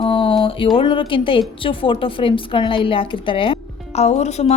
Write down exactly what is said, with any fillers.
ಏಳ್ನೂರಕ್ಕಿಂತ ಹೆಚ್ಚು ಫೋಟೋ ಫ್ರೇಮ್ಸ್ಗಳನ್ನ ಇಲ್ಲಿ ಹಾಕಿರ್ತಾರೆ. ಅವರು ಸುಮಾರು